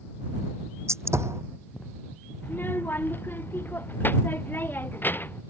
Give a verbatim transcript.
No one, because he got those layers.